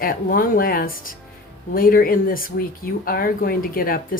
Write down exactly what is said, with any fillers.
at long last, later in this week, you are going to get up. This